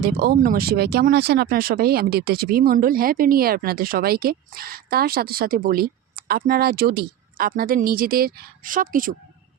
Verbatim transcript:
দেব ওম নমঃ শিবায়। কেমন আছেন আপনারা সবাই? আমি দেবতেজ ভি মণ্ডল। হ্যাপি নিউ ইয়ার আপনাদের সবাইকে। তার সাথে সাথে বলি, আপনারা যদি আপনাদের নিজেদের সব কিছু